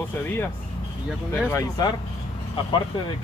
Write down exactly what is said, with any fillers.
doce días y ya con de esto, raizar, aparte de que